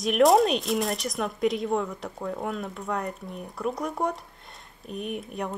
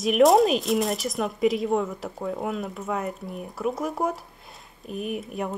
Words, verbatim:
Зеленый, именно чеснок перьевой вот такой, он бывает не круглый год. И я